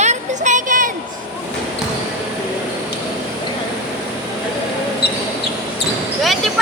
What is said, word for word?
thirty seconds. twenty-five